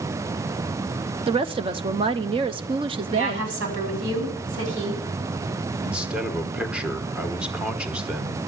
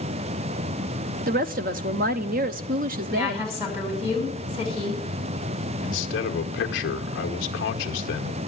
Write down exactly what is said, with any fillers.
The rest of us were mighty near as foolish as they. May I have supper with you? Said he. Instead of a picture, I was conscious then